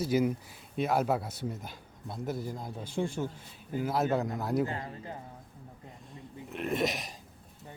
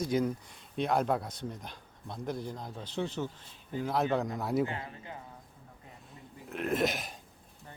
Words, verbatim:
만들어진 이 알바 같습니다. 만들어진 알바, 술수 있는 알바는 아니고.